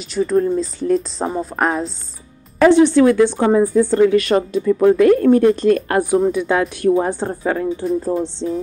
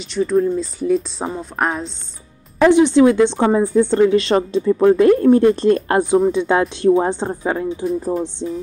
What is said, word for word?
attitude will mislead some of us. As you see with these comments, this really shocked the people. They immediately assumed that he was referring to Nkosi.